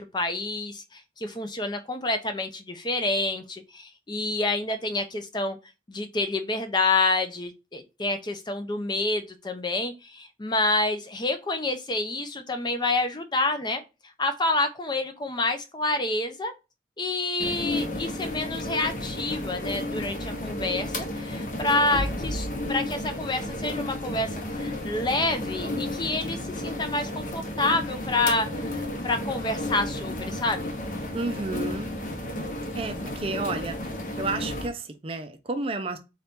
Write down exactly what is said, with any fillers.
país, que funciona completamente diferente, e ainda tem a questão de ter liberdade, eh, tem a questão do medo também, mas reconhecer isso também vai ajudar, né, a falar com ele com mais clareza e e ser menos reativa, né, durante a conversa, para que s pra que essa conversa seja uma conversa leve e que ele se sinta mais confortável para para conversar sobre, sabe? Uhum. É, porque olha, eu acho que assim, né, como é uma